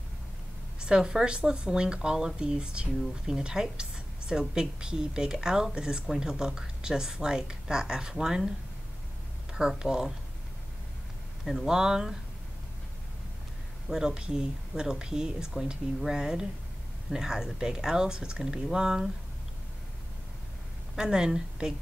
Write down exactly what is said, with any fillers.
So first let's link all of these to phenotypes. So big P, big L, this is going to look just like that F one, purple and long. Little p, little p is going to be red, and it has a big L, so it's going to be long. And then big